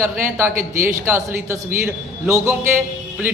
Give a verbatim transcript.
कर रहे हैं ताकि देश का असली तस्वीर लोगों के